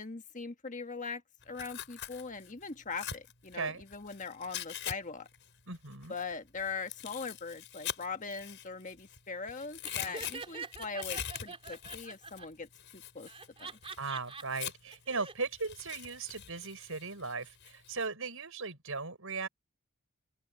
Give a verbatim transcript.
seem pretty relaxed around people and even traffic, you know, Okay. even when they're on the sidewalk. Mhm. But there are smaller birds like robins or maybe sparrows that usually fly away pretty quickly if someone gets too close to them. Ah, right. You know, pigeons are used to busy city life, so they usually don't react